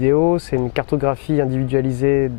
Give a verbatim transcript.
C'est une cartographie individualisée